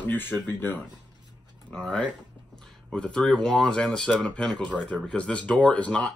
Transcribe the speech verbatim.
you should be doing. All right? With the Three of Wands and the Seven of Pentacles right there, because this door is not